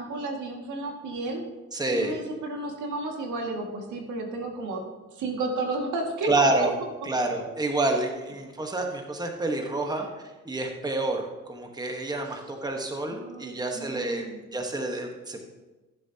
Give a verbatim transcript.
Ámpulas bien feo en la piel. Y me Sí. dice: "Pero nos quemamos igual", le digo: "Pues sí, pero yo tengo como cinco tonos más que Claro, tú". claro. E igual, y mi esposa mi esposa es pelirroja y es peor, como que ella nada más toca el sol y ya se le Ay. ya se le de se